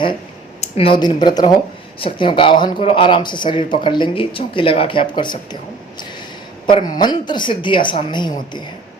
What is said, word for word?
है। नौ दिन व्रत रहो, शक्तियों का आवाहन करो, आराम से शरीर पकड़ लेंगी, चौकी लगा के आप कर सकते हो। पर मंत्र सिद्धि आसान नहीं होती है।